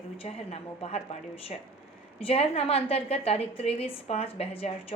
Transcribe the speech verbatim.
જાહેરનામું બહાર પાડ્યું છે. જાહેરનામા અંતર્ગત તારીખ ત્રેવીસ પાંચ બે હજાર